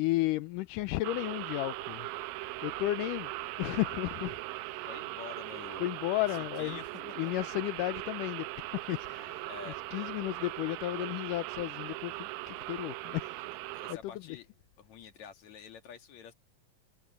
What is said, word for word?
E não tinha cheiro nenhum de álcool. Eu tornei. Foi embora, aí, e minha sanidade também depois. É. Uns quinze minutos depois eu já tava dando risada sozinho, depois eu fiquei louco. Essa é a parte bem. ruim, entre aspas, ele, ele é traiçoeiro.